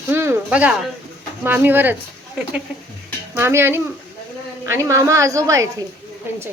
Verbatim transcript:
हम्म बघा मामीवरच मामी आणि आणि मामा आजोबा आहेत हे त्यांचे.